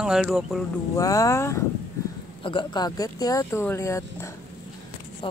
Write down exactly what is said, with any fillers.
Tanggal dua puluh dua, agak kaget ya tuh lihat